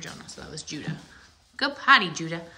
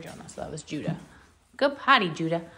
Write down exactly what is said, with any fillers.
Jonah, so that was Judah. Good potty, Judah.